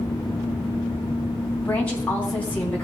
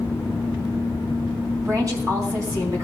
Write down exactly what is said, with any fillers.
Branch is also soon becoming